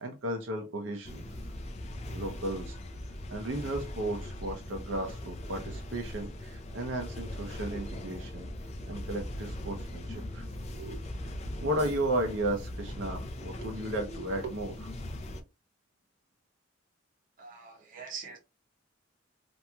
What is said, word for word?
and cultural cohesion. Locals and regional sports foster grassroots participation, enhancing social integration and collective sportsmanship. What are your ideas, Krishna? What would you like to add more? Uh, yes, yes.